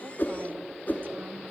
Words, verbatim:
(no speech)